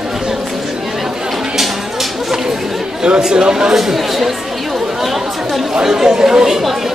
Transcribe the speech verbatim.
Evet, selamünaleyküm.